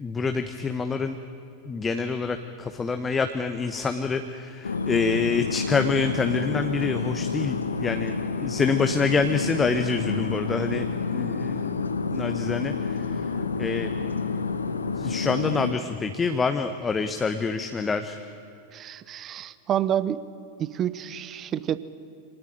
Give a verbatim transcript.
Buradaki firmaların genel olarak kafalarına yatmayan insanları eee, çıkarma yöntemlerinden biri. Hoş değil. Yani senin başına gelmesine de ayrıca üzüldüm bu arada. Hani nacizane. Eee, şu anda ne yapıyorsun peki? Var mı arayışlar, görüşmeler? Şu anda bir iki üç şirket